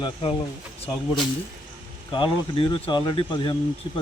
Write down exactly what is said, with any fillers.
ఎకరాల సాగుబడి ఉంది. కాలువకు నీరు వచ్చి ఆల్రెడీ పదిహేను నుంచి